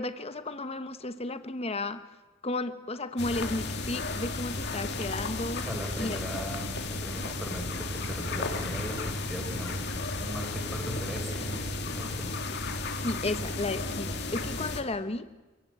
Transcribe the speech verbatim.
verdad que, o sea, cuando me mostraste la primera, como, o sea, como el sneak peek de cómo te estaba quedando. O sea, la primera, los primeros torneos que se retiraron de ellos, ya tenemos más de cuatro tres. Sí, esa, la de sí. Es que cuando la vi,